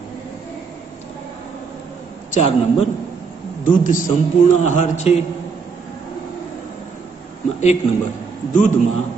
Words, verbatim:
ચાર નંબર, દૂધ સંપૂર્ણ આહાર છે. એક નંબર, દૂધમાં